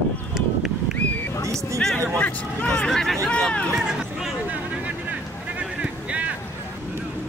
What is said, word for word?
These things I watch because they make up.